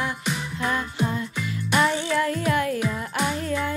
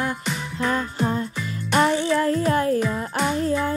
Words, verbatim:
ha ha, ay ay ay ay ay ay.